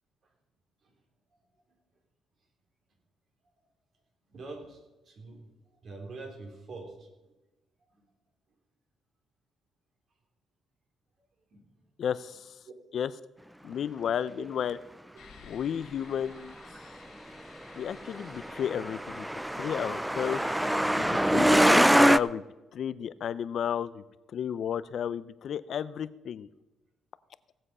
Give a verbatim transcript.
Not to their loyalty first. Yes, yes. Meanwhile, meanwhile, we humans, we actually betray everything. We betray ourselves, we betray nature, we betray the animals, we betray water, we betray everything.